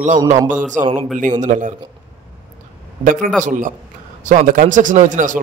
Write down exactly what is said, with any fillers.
எல்லாம் இன்னும் ஐம்பது வருஷம் ஆனாலும் பில்டிங் வந்து நல்லாயிருக்கும், டெஃபினட்டாக சொல்லலாம். ஸோ அந்த கன்ஸ்ட்ரக்ஷனை வச்சு நான் சொல்கிறேன்.